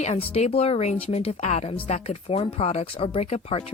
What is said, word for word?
unstable arrangement of atoms that could form products or break apart to